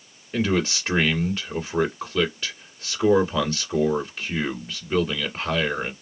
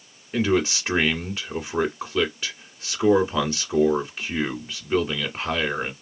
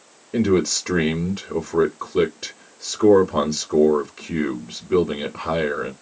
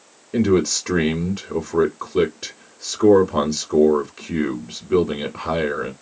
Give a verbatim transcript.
Into it streamed, over it clicked, score upon score of cubes, building it higher and